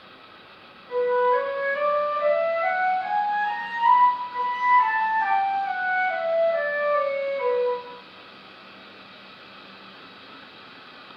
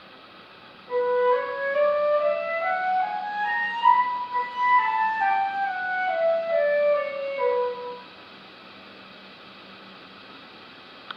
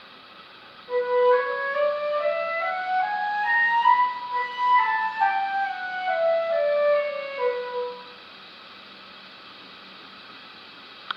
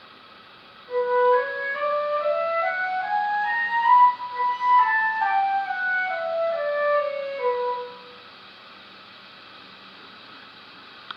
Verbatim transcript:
(no speech)